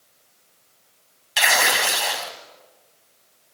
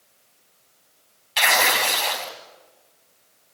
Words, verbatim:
(no speech)